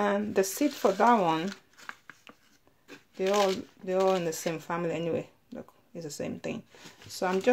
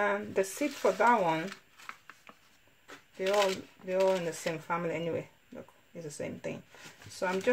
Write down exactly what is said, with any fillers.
And the seed for that one, they're all they're all in the same family anyway. Look, it's the same thing. So I'm just